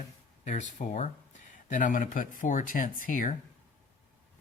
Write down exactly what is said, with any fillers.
there's four. Then I'm going to put four tenths here.